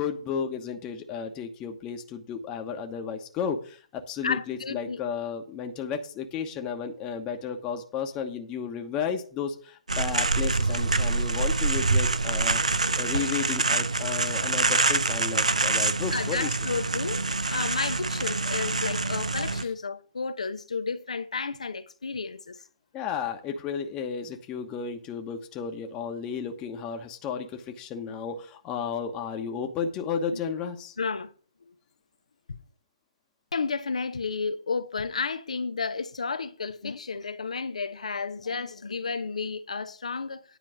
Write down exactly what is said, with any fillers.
good book isn't it uh, take you a place to do ever otherwise go. Absolutely, it's like Absolutely. a mental vacation, even uh, better cause personal. You, you revise those uh, places anytime you want to regret uh, rereading out uh, another things I love about books. Yeah, What do you that's say? so true. Uh, my bookshelf is like a collections of portals to different times and experiences. Yeah, it really is. If you're going to a bookstore, you're only looking for historical fiction now. Uh, are you open to other genres? Drama. I am definitely open. I think the historical fiction recommended has just given me a strong